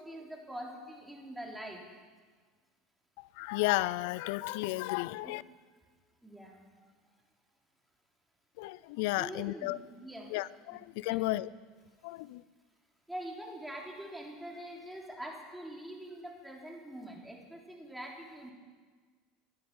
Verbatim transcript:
is the positive in the life. Yeah, I totally agree. Yeah. Yeah, in the Even yeah. yeah, you can go ahead. Yeah, even gratitude encourages us to live in the present moment. Expressing gratitude